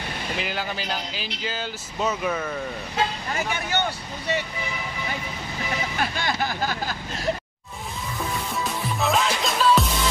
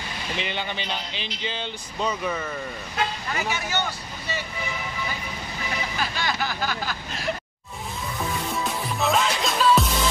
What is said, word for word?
Pumili lang kami ng Angel's Burger. Ay, Karyos! Musik!